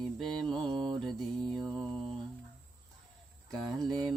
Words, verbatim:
মোর দিও কালে